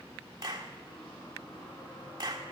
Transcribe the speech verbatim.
(no speech)